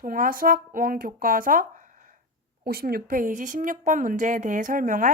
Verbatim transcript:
동아수학원 교과서 오십육 페이지 십육 번 문제에 대해 설명할